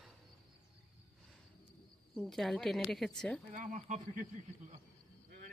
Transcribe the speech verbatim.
জাল টেনে রেখেছে।